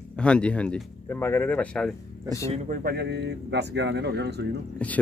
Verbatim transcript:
ਹਾਂਜੀ ਹਾਂਜੀ ਤੇ ਮਗਰ ਇਹਦੇ ਬੱਚਾ ਜੀ। ਤੇ ਸੂਈ ਨੂੰ ਕੋਈ ਭਾਜੀ ਦਸ ਗਿਆਰਾਂ ਦਿਨ ਹੋ ਗਏ ਹੁਣ ਸੂਈ ਨੂੰ।